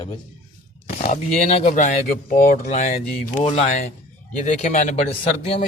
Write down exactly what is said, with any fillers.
अब ये ना घबराएं कि पॉट लाएं जी वो लाएं। ये देखें मैंने बड़े सर्दियों में